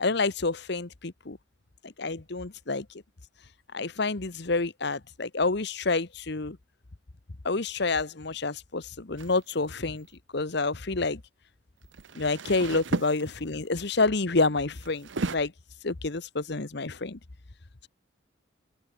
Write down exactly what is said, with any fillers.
I don't like to offend people. Like I don't like it. I find this very hard. Like I always try to I always try as much as possible not to offend you because I'll feel like you know I care a lot about your feelings, especially if you are my friend. Like okay, this person is my friend.